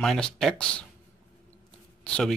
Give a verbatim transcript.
minus x. So we